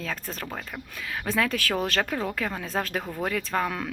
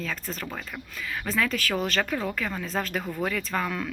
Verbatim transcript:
Як це зробити? Ви знаєте, що лжепророки, вони завжди говорять вам